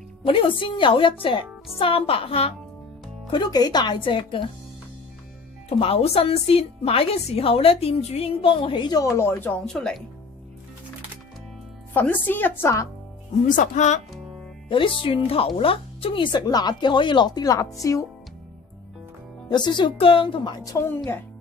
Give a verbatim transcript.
我呢度先有一隻三白黑，佢都幾大隻噶，同埋好新鮮。買嘅時候咧，店主已經幫我起咗個內臟出嚟。粉絲一紮五十克，有啲蒜頭啦，中意食辣嘅可以落啲辣椒，有少少薑同埋蔥嘅。